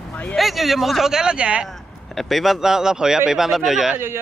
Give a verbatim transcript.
誒，瑤瑤冇錯嘅粒嘢。誒，俾翻粒粒佢啊！俾翻粒瑤瑤。